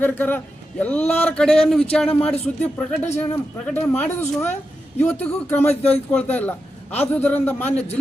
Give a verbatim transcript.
ನಾಗರಿಕರ ಎಲ್ಲರ ಕಡೆಯನ್ನು ವಿಚಾರಣೆ ಮಾಡಿ ಸುದ್ದಿ ಪ್ರಕಟಣೆ ಪ್ರಕಟಣೆ ಮಾಡಿದರೂ ಸಹ ಇವತ್ತಿಗೂ ಕ್ರಮ ತೆಗೆದುಕೊಳ್ತಾ ಇಲ್ಲ. ಆದುದರಿಂದ ಮಾನ್ಯ ಜಿಲ್ಲಾ